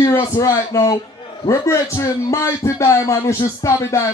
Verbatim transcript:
Serious right now. We're great in Mighty Diamond, we should stab it Diamond.